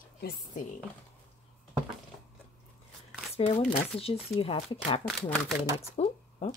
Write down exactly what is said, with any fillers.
Let's see. Spirit, what messages do you have for Capricorn for the next... Ooh, oh,